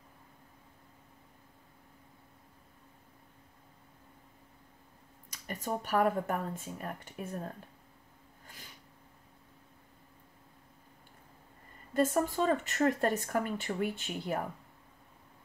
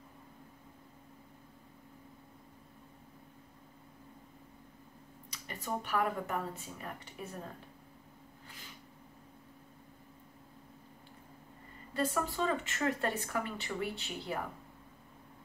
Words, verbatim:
It's all part of a balancing act, isn't it? There's some sort of truth that is coming to reach you here.